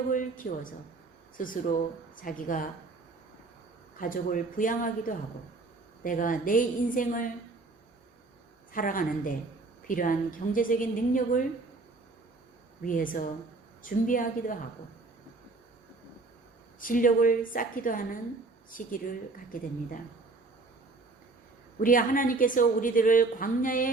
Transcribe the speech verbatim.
을 키워서 스스로 자기가 가족을 부양하기도 하고 내가 내 인생을 살아가는데 필요한 경제적인 능력을 위해서 준비하기도 하고 실력을 쌓기도 하는 시기를 갖게 됩니다. 우리 하나님께서 우리들을 광야에